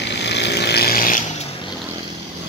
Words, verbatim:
(no speech)